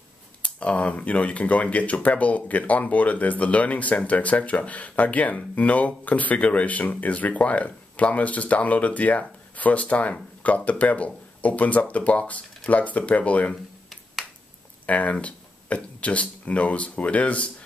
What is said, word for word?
Um, you know, you can go and get your Pebble, get onboarded, there's the learning center, et cetera. Again, no configuration is required. Plumber's just downloaded the app, first time, got the Pebble, opens up the box, plugs the Pebble in, and it just knows who it is.